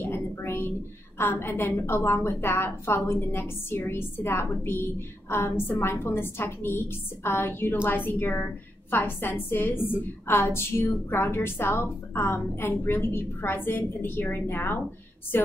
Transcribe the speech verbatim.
and the brain. Um, and then along with that, following the next series to that would be um, some mindfulness techniques, uh, utilizing your five senses mm-hmm. uh, to ground yourself um, and really be present in the here and now. So